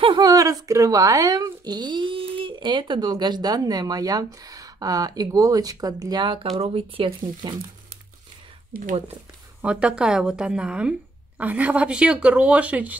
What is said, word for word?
Раскрываем, и это долгожданная моя а, иголочка для ковровой техники. Вот, вот такая вот она. Она вообще крошечная.